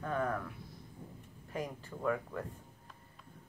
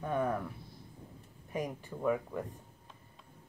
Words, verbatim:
um, paint to work with.